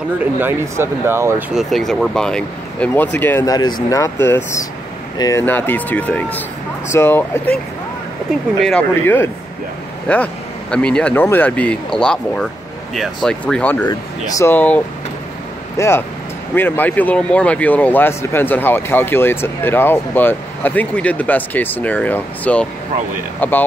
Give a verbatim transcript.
one hundred ninety-seven dollars for the things that we're buying. And once again, that is not this and not these two things. So I think I think we That's made out pretty, pretty good. Yeah. Yeah. I mean, yeah, normally that'd be a lot more. Yes. Like three hundred. Yeah. So, yeah. I mean, it might be a little more, might be a little less. It depends on how it calculates it, it out. But I think we did the best case scenario. So probably yeah. about